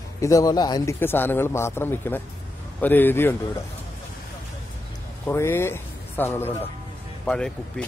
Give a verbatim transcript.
ഇതേപോലെ ആന്റിക് സാധനങ്ങൾ മാത്രം വിൽക്കുന്ന ഒരു ഏരിയ ഉണ്ട് ഇവിടെ. കുറേ സാധനങ്ങളുണ്ടോ, പഴയ കുപ്പി